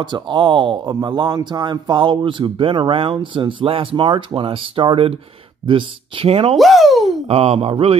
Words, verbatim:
To all of my longtime followers who've been around since last March when I started this channel. Woo! Um, I really